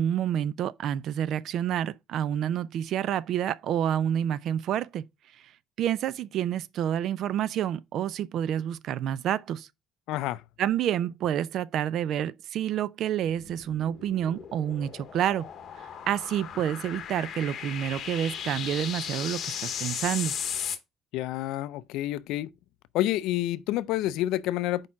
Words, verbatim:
un momento antes de reaccionar a una noticia rápida o a una imagen fuerte. Piensa si tienes toda la información o si podrías buscar más datos. Ajá. También puedes tratar de ver si lo que lees es una opinión o un hecho claro. Así puedes evitar que lo primero que ves cambie demasiado lo que estás pensando. Ya, okey, okey. Oye, ¿y tú me puedes decir de qué manera